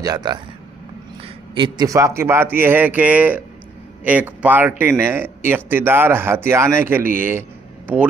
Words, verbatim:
जाता है। इत्तिफाक की बात यह है कि एक पार्टी ने इख्तिदार हथियाने के लिए पूरी